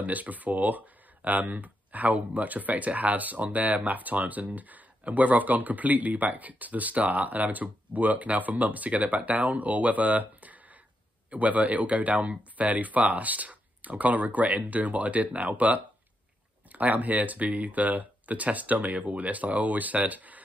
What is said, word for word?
this before, um, how much effect it has on their math times, and, and whether I've gone completely back to the start and having to work now for months to get it back down, or whether whether it will go down fairly fast. I'm kind of regretting doing what I did now, but I am here to be the, the test dummy of all this. Like I always said,